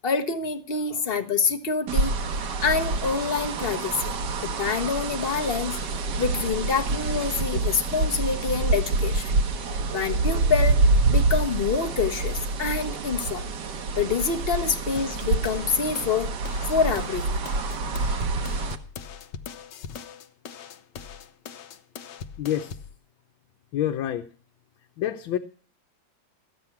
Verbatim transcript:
Ultimately, cybersecurity and online privacy depend on a balance between technology, responsibility, and education. When people become more cautious and informed, the digital space becomes safer for everyone. Yes, you're right. That's with